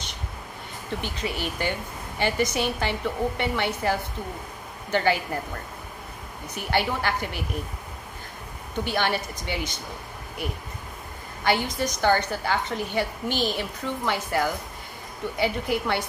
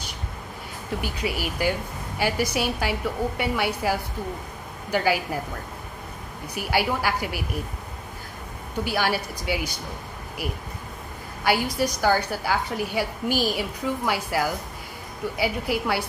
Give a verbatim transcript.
to be creative, and at the same time to open myself to the right network. You see, I don't activate eight. To be honest, it's very slow. Eight. I use the stars that actually help me improve myself, to educate myself